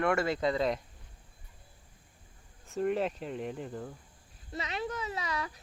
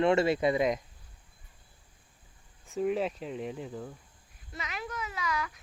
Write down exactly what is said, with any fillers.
ನೋಡಬೇಕಾದ್ರೆ ಸುಳ್ಳು ಯಾಕೆ ಹೇಳಿ ಎಲ್ಲಿದು ಮ್ಯಾಂಗೋ ಅಲ್ಲ